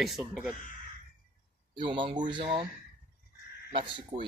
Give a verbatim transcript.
Iszod magad. Jó mangóíze van. Mexikói